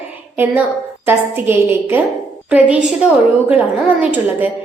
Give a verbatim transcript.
എന്ന തസ്തികയിലേക്ക് പ്രതീക്ഷിത ഒഴിവുകളാണ് വന്നിട്ടുള്ളത്.